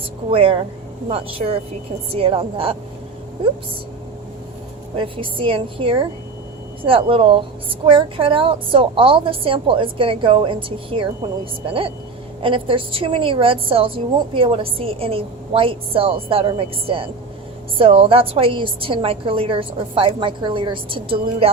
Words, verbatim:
square. I'm not sure if you can see it on that. Oops. But if you see in here, see that little square cut out? So all the sample is going to go into here when we spin it. And if there's too many red cells, you won't be able to see any white cells that are mixed in. So that's why I use ten microliters or five microliters to dilute out